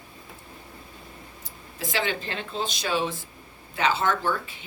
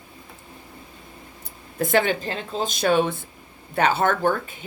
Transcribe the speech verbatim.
The Seven of Pentacles shows that hard work